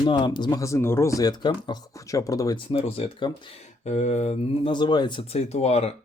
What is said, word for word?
на, з магазину Розетка, хоча продавець не Розетка. Е, називається цей товар